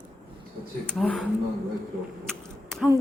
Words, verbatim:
자체 아. 왜 필요 없고